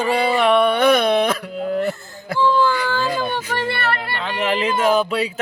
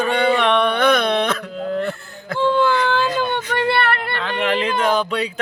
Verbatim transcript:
ನಾನು ಅಲ್ಲಿಂದ ಬೈಕ್